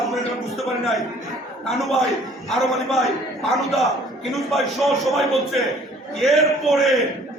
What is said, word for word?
বুঝতে পারি নাই। নানু ভাই, আরব আলী ভাই, আনুদা, ইনুস ভাই সহ সবাই বলছে এরপরে